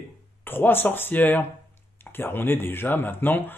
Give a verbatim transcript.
trois sorcières, car on est déjà maintenant